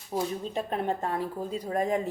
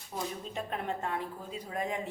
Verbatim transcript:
ਹੋ ਜੂਗੀ। ਢੱਕਣ ਮੈਂ ਤਾਂ ਨਹੀਂ ਖੋਲ੍ਹਦੀ, ਥੋੜ੍ਹਾ ਜਿਹਾ